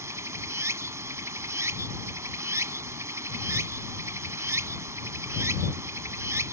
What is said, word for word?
(no speech)